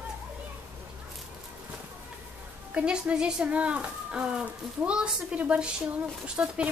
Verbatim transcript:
Конечно, здесь она э, волосы переборщила, ну, что-то переборщила.